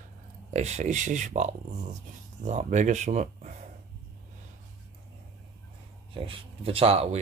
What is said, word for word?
It's, it's just about that big or something. It's the title